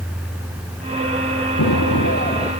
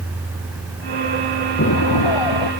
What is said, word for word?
(no speech)